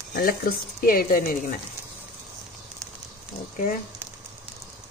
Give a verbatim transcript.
നല്ല ക്രിസ്പി ആയിട്ട് തന്നെ ഇരിക്കുന്നത്. ഓക്കെ,